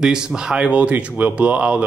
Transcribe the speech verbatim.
this high voltage will blow out